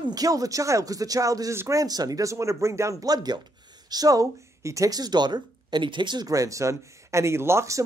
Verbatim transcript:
couldn't kill the child because the child is his grandson. He doesn't want to bring down blood guilt. So he takes his daughter and he takes his grandson and he locks him